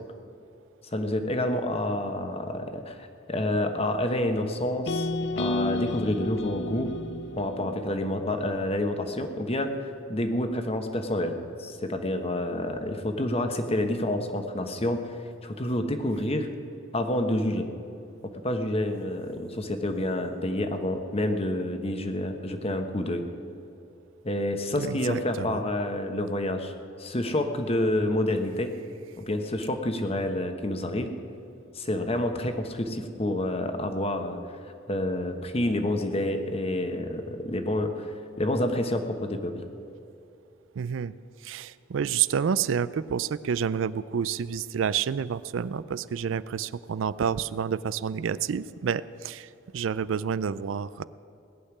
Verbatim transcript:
Ça nous aide également à, euh, à éveiller nos sens, à découvrir de nouveaux goûts en rapport avec l'alimenta- euh, l'alimentation, ou bien des goûts et préférences personnelles. C'est-à-dire, euh, il faut toujours accepter les différences entre nations, il faut toujours découvrir avant de juger. On ne peut pas juger euh, une société ou bien un pays avant même de d'y jeter, jeter un coup d'œil. Et c'est ça ce qui est offert par Exactement. euh, le voyage. Ce choc de modernité, ou bien ce choc culturel euh, qui nous arrive, c'est vraiment très constructif pour euh, avoir euh, pris les bonnes idées et euh, les bons, les bonnes impressions à propos des peuples. Mhm. Oui, justement, c'est un peu pour ça que j'aimerais beaucoup aussi visiter la Chine éventuellement, parce que j'ai l'impression qu'on en parle souvent de façon négative, mais j'aurais besoin de voir